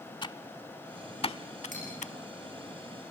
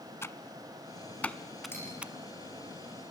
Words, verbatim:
(no speech)